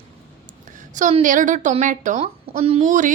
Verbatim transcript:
so ಒಂದೆರಡು tomato, ಒಂದು ಮೂರು